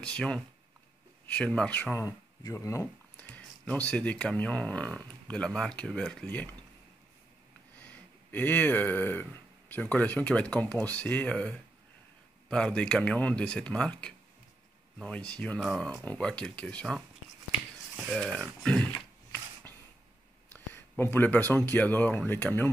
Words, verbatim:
Chez le marchand journaux. Donc c'est des camions euh, de la marque Berliet. Et euh, c'est une collection qui va être compensée euh, par des camions de cette marque. Donc ici on a, on voit quelques-uns. Euh, bon, pour les personnes qui adorent les camions,